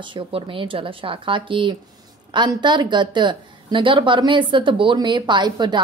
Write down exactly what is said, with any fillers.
श्योपुर में जल शाखा के अंतर्गत नगर भर में स्थित बोर में पाइप